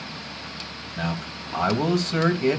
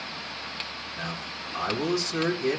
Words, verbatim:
Now, I will assert it